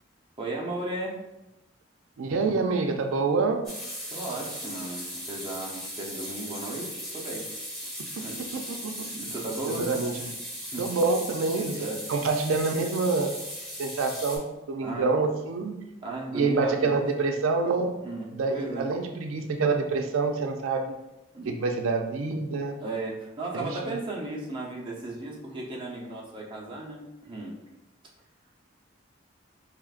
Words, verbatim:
Oi, amore. E aí, amiga, tá boa? Tô ótima. Apesar de ser domingo à noite, tô bem. Você tá boa? Exatamente. Tô bom também, né? Compartilhando a mesma sensação, domingão, Ah, assim. ai, E aí bate aquela domingão. depressão, né? Hum, pois Daí, é. além de preguiça, aquela depressão que você não sabe o que que vai ser da vida. É, nossa, tava até Triste, né? pensando nisso na vida desses dias, porque aquele amigo nosso vai casar, né? Hum.